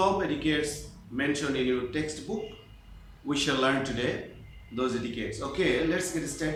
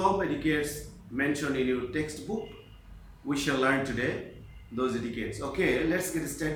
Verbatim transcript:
Top etiquettes mentioned in your textbook we shall learn today those etiquettes. Okay, let's get started.